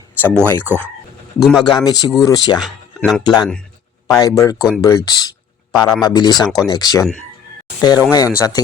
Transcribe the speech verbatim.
sa buhay ko. Gumagamit siguro siya ng plan, fiber converge, para mabilis ang connection. Pero ngayon sa tingin